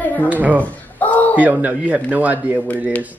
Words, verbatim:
Oh, oh. You don't know. You have no idea what it is.